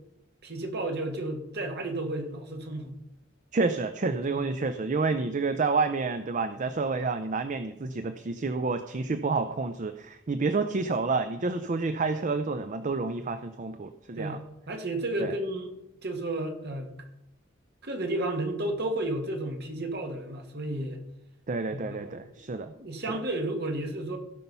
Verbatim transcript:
脾气暴就就在哪里都会老是冲突。确实，确实这个东西确实，因为你这个在外面，对吧？你在社会上，你难免你自己的脾气，如果情绪不好控制，你别说踢球了，你就是出去开车做什么都容易发生冲突，是这对，样。而且这个跟对，就是说呃各个地方人都都会有这种脾气暴的人嘛，所以对对对对对，是的，是的。相对如果你是说